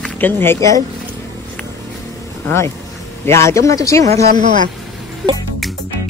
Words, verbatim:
Cưng thiệt chứ. Rồi giờ chúng nó chút xíu nữa thơm luôn à.